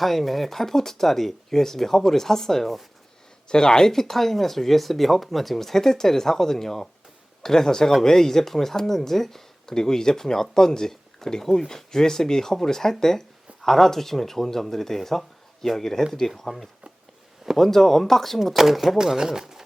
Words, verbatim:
타임에 팔 포트짜리 유에스비 허브를 샀어요. 제가 아이피타임에서 유에스비 허브만 지금 세 대째를 사거든요. 그래서 제가 왜 이 제품을 샀는지, 그리고 이 제품이 어떤지, 그리고 유에스비 허브를 살 때 알아두시면 좋은 점들에 대해서 이야기를 해드리려고 합니다. 먼저 언박싱부터 이렇게 해보면은